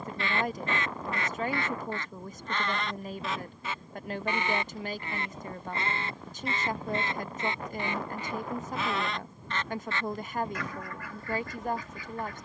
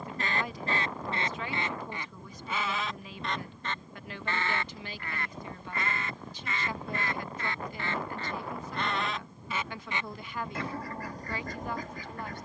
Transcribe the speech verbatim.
The divided and strange reports were whispered about the neighbourhood, but nobody dared to make any stir about it. Two shepherds had dropped in and taken supper with her, and foretold a heavy fall, great disaster to livestock.